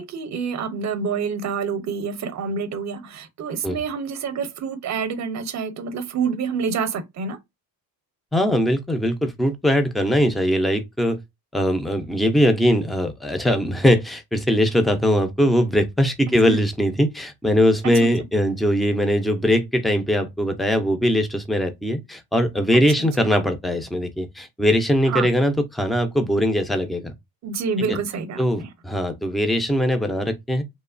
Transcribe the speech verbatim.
कि ये आप द बॉयल दाल हो गई या फिर ऑमलेट हो गया, तो हुँ। इसमें हम जैसे अगर फ्रूट ऐड करना चाहें तो मतलब फ्रूट भी हम ले जा सकते हैं ना? हाँ, बिल्कुल, बिल्कुल, फ्रूट तो ऐड करना ही चाहिए लाइक अम, अ, ये भी अगेन अ, अच्छा मैं फिर से लिस्ट बताता हूँ आपको, वो ब्रेकफ़ास्ट की केवल लिस्ट नहीं थी। मैंने अच्छा, उसमें अच्छा, अ, जो ये मैंने जो ब्रेक के टाइम पे आपको बताया, वो भी लिस्ट उसमें रहती है और अच्छा, वेरिएशन अच्छा। करना पड़ता है इसमें देखिए। वेरिएशन नहीं हाँ, करेगा ना, तो खाना आपको बोरिंग जैसा लगेगा। जी, ठीक है? बिल्कुल सही कहा तो आपने। हाँ, तो वेरिएशन मैंने बना रखे हैं